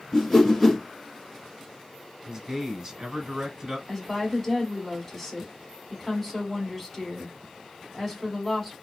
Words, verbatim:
His gaze, ever directed up, as by the dead we love to sit, become so wonders dear. As for the lost